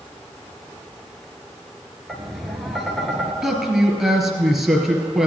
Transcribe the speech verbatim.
How can you ask me such a question?